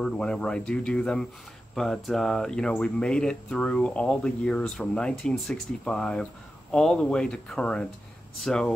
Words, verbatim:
whenever I do do them. But, uh, you know, we've made it through all the years from nineteen sixty-five all the way to current. So